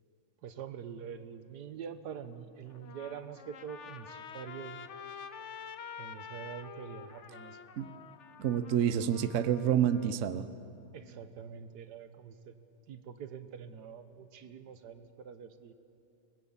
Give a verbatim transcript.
Pues hombre, el, el ninja para mí, el ninja era más que todo como un sicario en esa era imperial japonesa. Como tú dices, un sicario romantizado. Exactamente, era como este tipo que se entrenaba muchísimos años para ser así.